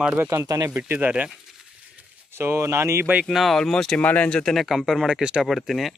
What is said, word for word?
ಮಾಡಬೇಕಂತಲೇ ಬಿಟ್ಟಿದ್ದಾರೆ. ಸೊ ನಾನು ಈ ಬೈಕ್ನ ಆಲ್ಮೋಸ್ಟ್ ಹಿಮಾಲಯನ್ ಜೊತೆನೇ ಕಂಪೇರ್ ಮಾಡೋಕ್ಕೆ ಇಷ್ಟಪಡ್ತೀನಿ.